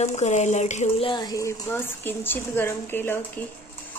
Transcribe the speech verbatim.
गरम करायला ठेवलं आहे. बस किंचित गरम केलं की